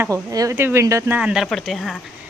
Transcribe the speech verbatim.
हो ते विंडोतनं अंधार पडतोय. हां